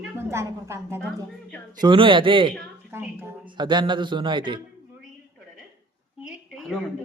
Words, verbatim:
पण जाणे पण काम करतात सोनू या ते सगळ्यांना तर सोनू आहे ते.